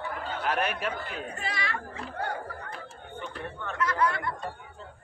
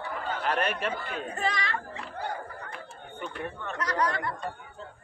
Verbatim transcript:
अरे गप के